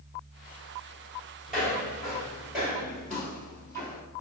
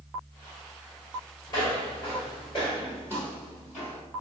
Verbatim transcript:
(no speech)